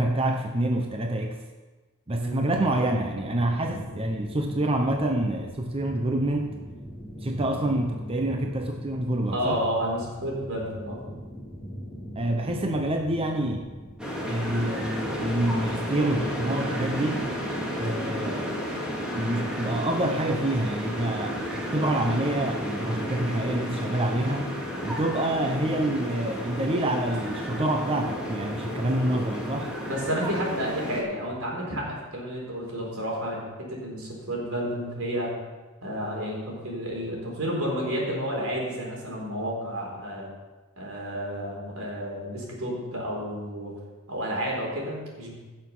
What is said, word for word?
بتاعك في اتنين وفي تلاتة اكس، بس في مجالات معينه. يعني انا حاسس يعني السوفت وير عامه، السوفت وير ديفلوبمنت، مش انت اصلا انت كنت قايل انك انت سوفت وير ديفلوبر؟ اه انا سوفت وير ديفلوبر. بحس المجالات دي يعني الماجستير والدكتوراه والحاجات دي مش بتبقى افضل حاجه فيها. يعني انت الخبره العمليه والحاجات الحقيقيه اللي انت شغال عليها بتبقى هي الدليل على الشطاره بتاعتك، يعني مش الكلام النظري، صح؟ بس انا في حاجه في حاجه او انت عندك حق في الكلام اللي انت قلته ده بصراحه. حته ان السوفت وير ديفلوبمنت هي آه يعني تطوير البرمجيات اللي هو العادي، زي مثلا مواقع آه آه آه ديسكتوب او او العاب او كده، مش